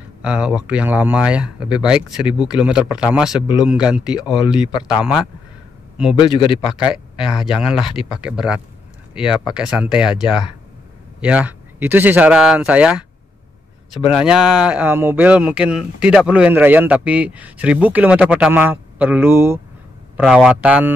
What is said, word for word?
uh, waktu yang lama ya. Lebih baik seribu kilometer pertama sebelum ganti oli pertama mobil juga dipakai, ya janganlah dipakai berat, ya pakai santai aja ya. Itu sih saran saya. Sebenarnya uh, mobil mungkin tidak perlu Hyundaian, tapi seribu kilometer pertama perlu perawatan